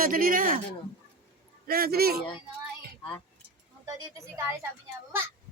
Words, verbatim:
Dali na. Dali. Ha? Punta dito si Kali, sabi niya, baba.